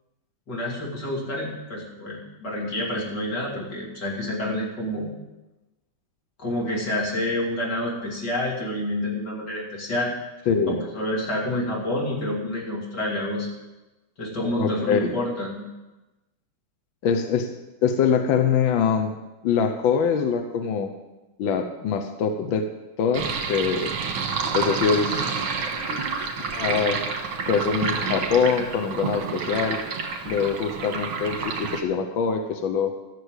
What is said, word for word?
Una vez me puse a buscar, y, pues, pues, Barranquilla parece que no hay nada, porque sabes que esa carne es como, como que se hace un ganado especial, que lo alimentan de una manera especial, Sí, aunque solo está como en Japón y creo que una en Australia, algo así. Entonces todo, como todo eso lo ok. importan. Es, es, esta es la carne, am, la Kobe es la como la más top de todas, que pues así es, ah, se hace en Japón con un ganado especial de justamente un sitio que se llama Kobe, que solo